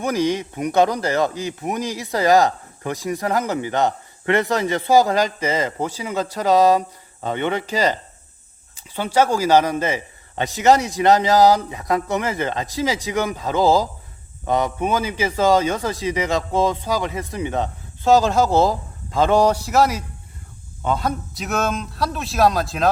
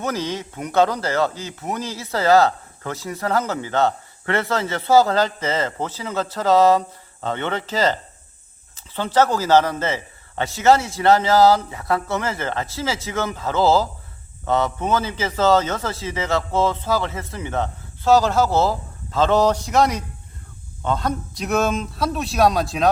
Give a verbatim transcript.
분이 분가루인데요. 이 분이 있어야 더 신선한 겁니다. 그래서 이제 수확을 할 때 보시는 것처럼 이렇게 손자국이 나는데 시간이 지나면 약간 검해져요. 아침에 지금 바로 부모님께서 여섯 시 돼 갖고 수확을 했습니다. 수확을 하고 바로 시간이 한 지금 한두 시간만 지나